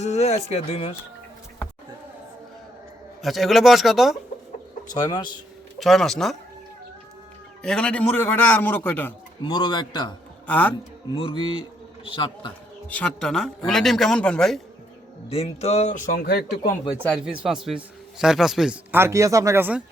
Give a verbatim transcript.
আজকে দুই মাস। আচ্ছা, এগুলো বয়স কত? ছয় মাস। ছয় মাস না? এখানে মুরগি কয়টা আর মোরগ কয়টা? মোরগ একটা আর মুরগি সাতটা। সাতটা না? এগুলো ডিম কেমন পান ভাই? ডিম তো সংখ্যা একটু কম পাই, চার পিস পাঁচ পিস। চার পাঁচ পিস। আর কি আছে আপনার কাছে?